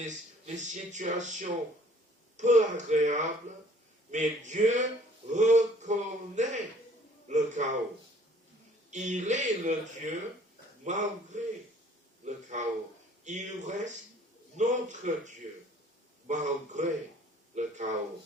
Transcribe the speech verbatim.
une situation peu agréable, mais Dieu reconnaît le chaos. Il est le Dieu malgré le chaos. Il reste notre Dieu malgré le chaos.